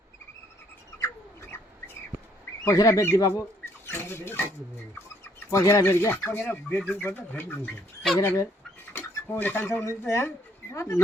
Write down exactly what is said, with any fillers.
पखेरा बेच दी बाबू पखेरा बेच क्या पखेरा बेच दी पखेरा बेच को ले कांटा नहीं तो है